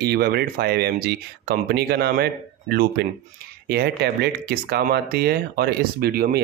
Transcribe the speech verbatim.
ईवावरेट five M G. Company का नाम है लुपिन। यह टैबलेट किस काम आती है और इस वीडियो में